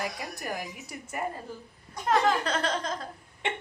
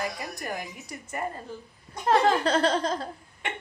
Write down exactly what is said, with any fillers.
Welcome to our YouTube channel.